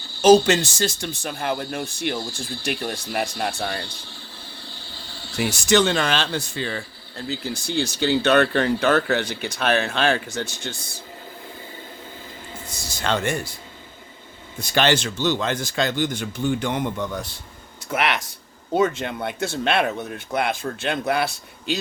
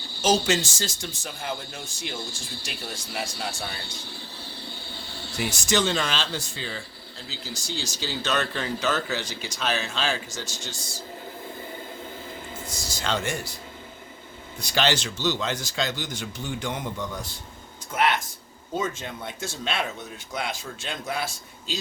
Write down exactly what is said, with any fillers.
open system somehow with no seal, which is ridiculous, and that's not science. So it's still in our atmosphere, and we can see it's getting darker and darker as it gets higher and higher, because that's just, that's just how it is. The skies are blue. Why is the sky blue? There's a blue dome above us. It's glass or gem-like. Doesn't matter whether it's glass or gem. Glass